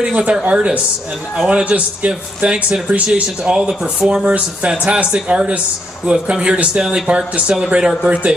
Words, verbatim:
with our artists, and I want to just give thanks and appreciation to all the performers and fantastic artists who have come here to Stanley Park to celebrate our birthday.